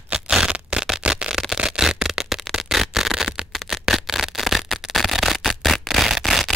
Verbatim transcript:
(no speech)